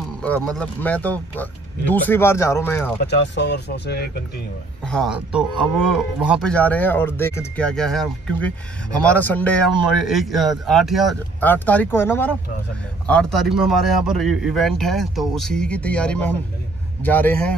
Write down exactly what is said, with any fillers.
मतलब मैं तो दूसरी बार जा रहा हूँ मैं यहाँ, पचास सौ वर्षों से कंटिन्यू है। हाँ, तो अब वहाँ पे जा रहे हैं और देख क्या क्या है, क्योंकि हमारा संडे है, हम एक आठ या आठ तारीख को है ना हमारा, आठ तारीख में हमारे यहाँ पर इवेंट है, तो उसी की तैयारी में हम जा रहे हैं।